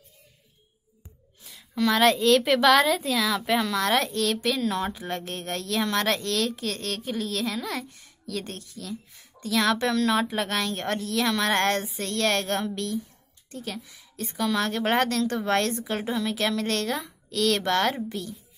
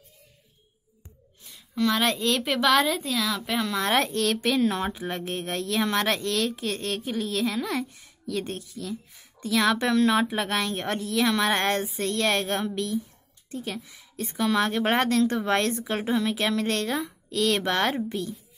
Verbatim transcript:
हमारा ए पे बार है तो यहाँ पे हमारा ए पे नॉट लगेगा। ये हमारा ए के ए के लिए है ना, ये देखिए, तो यहाँ पे हम नॉट लगाएंगे और ये हमारा ऐसे ही आएगा बी। ठीक है, इसको हम आगे बढ़ा देंगे तो वाई इक्वल टू हमें क्या मिलेगा, ए बार बी।